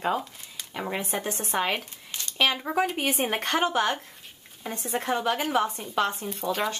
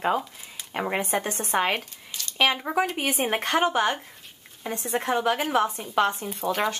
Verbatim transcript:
go. And we're going to set this aside. And we're going to be using the Cuttlebug, and this is a Cuttlebug embossing, embossing folder. I'll